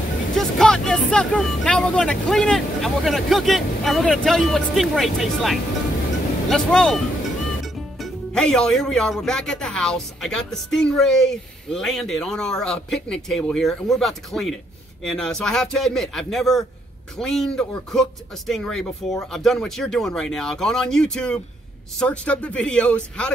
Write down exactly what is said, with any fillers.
We just caught this sucker. Now we're going to clean it, and we're going to cook it, and we're going to tell you what stingray tastes like. Let's roll. Hey y'all, here we are. We're back at the house. I got the stingray landed on our uh, picnic table here, and we're about to clean it. And uh, so I have to admit, I've never cleaned or cooked a stingray before. I've done what you're doing right now. I've gone on YouTube, searched up the videos, how to